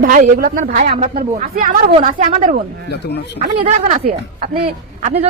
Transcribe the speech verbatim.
ভাই এগুলো আপনার ভাই, আমরা আপনার বোন। আছে আমার বোন, আছে আমাদের বোন, আমি নিজের একজন আছি। আপনি আপনি